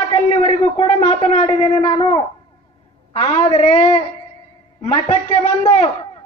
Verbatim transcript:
ಅಲ್ಲಿವರೆಗೂ ಕೂಡ ಮಾತನಾಡಿದ್ದೇನೆ ನಾನು. ಆದರೆ ಮಠಕ್ಕೆ ಬಂದು